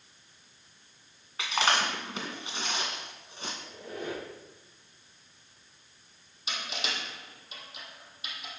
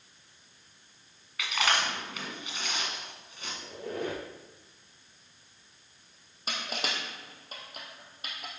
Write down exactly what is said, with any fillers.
(no speech)